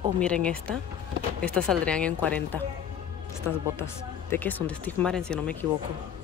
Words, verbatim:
Oh, miren esta. Estas saldrían en cuarenta. Estas botas. ¿De qué son? De Steve Madden, si no me equivoco.